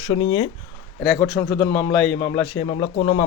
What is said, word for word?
নিয়ে রেকর্ড সংশোধন মামলা, এই মামলা, সেই মামলা, কোনো